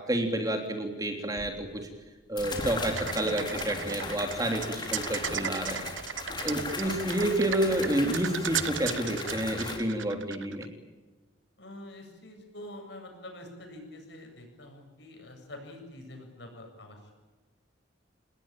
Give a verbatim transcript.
कई परिवार के लोग देख रहे हैं तो कुछ अ, चौका-छक्का लगा क्रिकेट में तो आप सारे कुछ बोलकर चिल्ला रहे हैं। तो इस ये फिर अ, इस चीज़ को कैसे देखते हैं स्ट्रीमिंग और टीवी में? अ, इस चीज़ को मैं मतलब इस तरीके से देखता हूँ कि अ, सभी चीज़ें मतलब आवश्यक हैं।